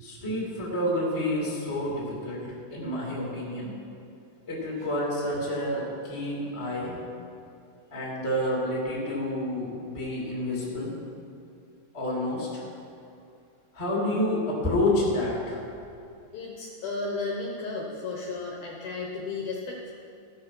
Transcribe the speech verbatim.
Street photography is so difficult, in my opinion. It requires such a keen eye and the ability to be invisible almost. How do you approach that? It's a learning curve for sure. I try to be respectful.